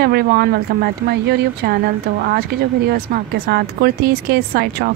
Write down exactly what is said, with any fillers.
Everyone, welcome back to my YouTube channel. तो आज की जो वीडियो है इसमें आपके साथ कुर्तीज़ के साइड चौक